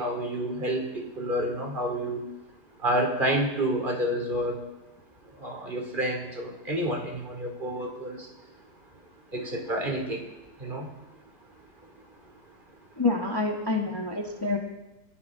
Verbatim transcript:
how you help people, or you know how you are kind to others, or uh, your friends, or anyone anyone your co-workers, etc., anything, you know. Yeah, I, I know. It's very